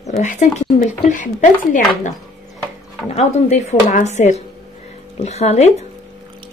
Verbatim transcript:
حتى نكمل كل حبات اللي عندنا. نعاودو نضيفو العصير الخليط